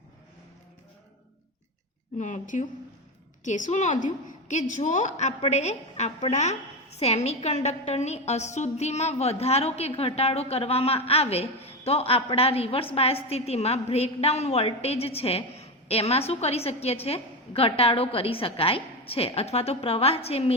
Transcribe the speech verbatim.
નોંધ્યું કે શું નોંધ્યું કે જો આપણે આપણા સેમિકન્ડક્ટરની અશુદ્ધિમાં વધારો કે ઘટાડો કરવામાં આવે તો આપણા રિવર્સ બાયસ સ્થિતિમાં બ્રેકડાઉન વોલ્ટેજ છે એમાં શું કરી શકીએ છીએ? ઘટાડો કરી શકાય છે, અથવા તો પ્રવાહ છે